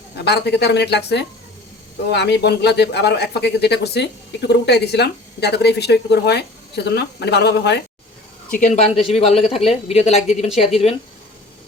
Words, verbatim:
বারো থেকে তেরো মিনিট লাগছে। তো আমি বনগুলা যে আবার এক ফাঁকে যেটা করছি একটু করে উঠাই দিয়েছিলাম যাতে করে এই ফিশটা একটু করে হয়, সেজন্য মানে ভালোভাবে হয়। চিকেন বান রেসিপি ভালো লেগে থাকলে ভিডিওতে লাইক দিয়ে দিবেন, শেয়ার দিয়ে দিবেন।